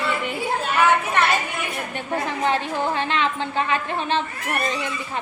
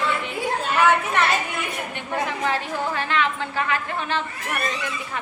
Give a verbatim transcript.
देखो संगवारी हो है ना, आप मन का हाथ रहो ना, घर दिखा